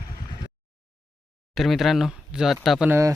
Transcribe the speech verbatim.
तर मित्रांनो जो आत्ता आपण